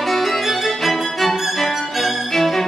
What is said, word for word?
(no speech)